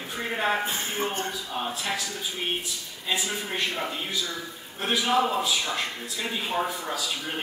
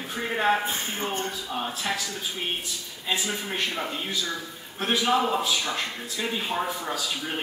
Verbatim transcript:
create an at field, uh, text in the tweet, and some information about the user, but there's not a lot of structure here. It's going to be hard for us to really